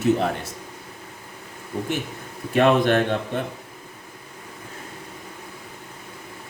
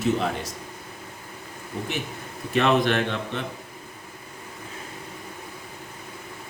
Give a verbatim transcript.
Q R S. Okay, तो क्या हो जाएगा आपका